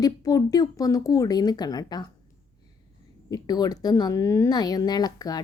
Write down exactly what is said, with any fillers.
ഈ പൊടി ഉപ്പൊന്ന് കൂടി നിൽക്കണം കേട്ടോ. ഇട്ട് കൊടുത്ത് നന്നായി ഒന്ന് ഇളക്കുക.